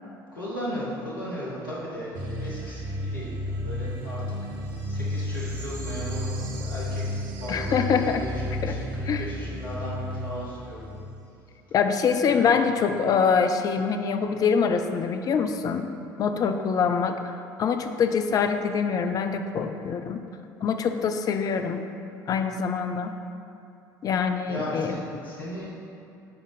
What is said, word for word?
Kullanıyorum, kullanıyorum. Tabii de eskisi gibi değil ya. Böyle artık sekiz çocuklu memur, erkek baba figürüyle yaşayan işte kırk beş yaşında adam gibi falan sürüyorum. Ya bir şey söyleyeyim, ben de çok eee, şeyim, hani hobilerim arasında, biliyor musun? Motor kullanmak. Ama çok da cesaret edemiyorum. Ben de korkuyorum. Ama çok da seviyorum aynı zamanda. Yani Ya e, se- seni